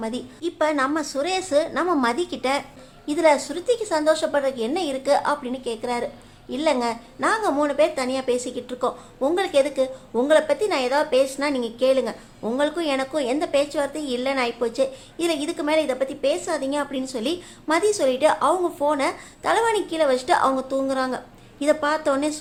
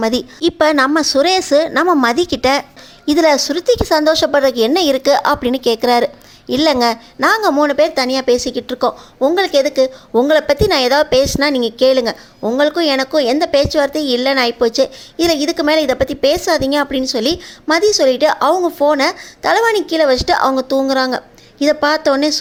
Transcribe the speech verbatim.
மதி. இப்போ நம்ம சுரேஷ் நம்ம மதிக்கிட்ட இதில் ஸ்ருதிக்கு சந்தோஷப்படுறதுக்கு என்ன இருக்குது அப்படின்னு கேட்குறாரு. இல்லைங்க, நாங்கள் மூணு பேர் தனியாக பேசிக்கிட்டு இருக்கோம், உங்களுக்கு எதுக்கு? உங்களை பற்றி நான் ஏதாவது பேசினா நீங்கள் கேளுங்க, உங்களுக்கும் எனக்கும் எந்த பேச்சுவார்த்தையும் இல்லைன்னு ஆகிப்போச்சு, இல்லை இதுக்கு மேலே இதை பற்றி பேசாதீங்க அப்படின்னு சொல்லி மதி சொல்லிவிட்டு அவங்க ஃபோனை தலைவாணி கீழே வச்சுட்டு அவங்க தூங்குறாங்க. இதை பார்த்தோன்னே